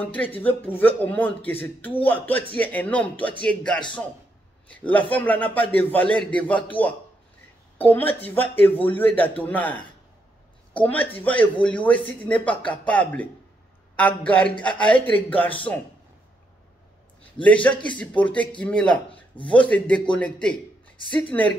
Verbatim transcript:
Tu veux prouver au monde que c'est toi. Toi, tu es un homme. Toi, tu es garçon. La femme là n'a pas de valeur devant toi. Comment tu vas évoluer dans ton art? Comment tu vas évoluer si tu n'es pas capable à, garder, à être garçon? Les gens qui supportaient Kimi là vont se déconnecter. Si tu ne